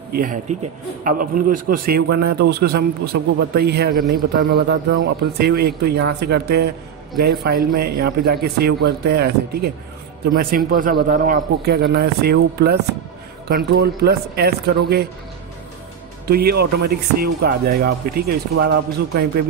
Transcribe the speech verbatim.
ये है, ठीक है। अब अपन को इसको सेव करना है तो उसको सब सबको पता ही है, अगर नहीं पता मैं बताता हूँ। अपन सेव एक तो यहाँ से करते हैं, गए फाइल में, यहाँ पे जाके सेव करते हैं ऐसे, ठीक है। तो मैं सिंपल सा बता रहा हूँ आपको क्या करना है। Save plus control plus S करोगे तो ये ऑटोमेटिक सेव का आ जाएगा आपके, ठीक है। इसके बाद आप इसको कहीं पे भी